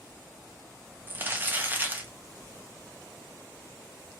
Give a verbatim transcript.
(no speech)